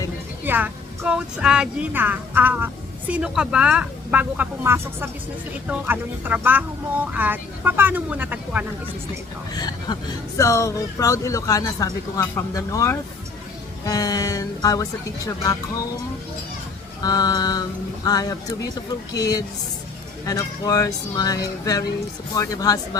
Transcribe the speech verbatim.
Yeah, Coach uh, Gina, uh, sino ka ba bago ka pumasok sa business na ito? Ano yung trabaho mo? At paano mo natagpuan ang business na ito? So, proud Ilocana, sabi ko nga, from the north. And I was a teacher back home. Um, I have two beautiful kids. And of course, my very supportive husband.